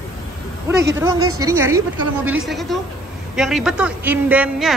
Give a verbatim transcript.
Udah gitu doang guys, jadi nggak ribet kalau mobil listrik itu. Yang ribet tuh indennya.